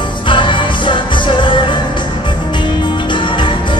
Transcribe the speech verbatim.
eyes uncertain.